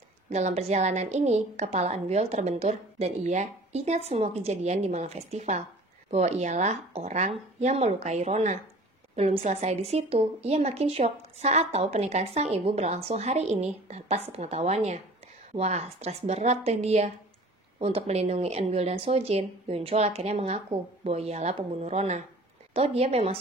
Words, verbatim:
Dalam perjalanan ini, kepala Enbyul terbentur dan ia ingat semua kejadian di malam festival, bahwa ialah orang yang melukai Rona. Belum selesai di situ, ia makin syok saat tahu pernikahan sang ibu berlangsung hari ini tanpa sepengetahuannya. Wah, stres berat deh dia. Untuk melindungi Enbyul dan Sojin, Yunchol akhirnya mengaku bahwa ialah pembunuh Rona. Toh dia memang